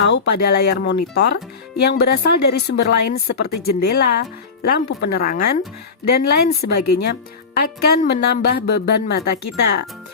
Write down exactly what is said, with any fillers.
atau pada layar monitor yang berasal dari sumber lain seperti jendela, lampu penerangan, dan lain sebagainya akan menambah beban mata kita.